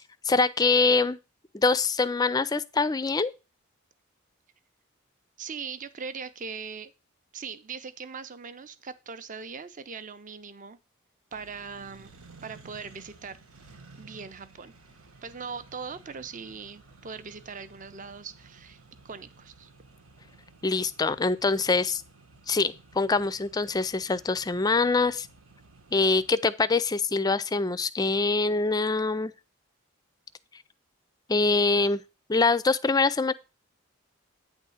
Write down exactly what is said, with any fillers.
¿Será que dos semanas está bien? Sí, yo creería que sí, dice que más o menos catorce días sería lo mínimo para, para poder visitar bien Japón. Pues no todo, pero sí poder visitar algunos lados icónicos. Listo. Entonces, sí, pongamos entonces esas dos semanas. Eh, ¿qué te parece si lo hacemos en am, em, las dos primeras semanas?